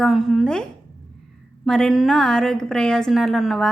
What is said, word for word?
ఉంటుంది. మరెన్నో ఆరోగ్య ప్రయోజనాలు ఉన్న